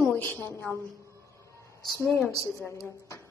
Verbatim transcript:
Mój się nią. Śmieją się ze mnie.